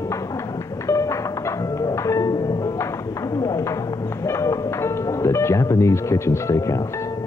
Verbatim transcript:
The Japanese Kitchen Steakhouse.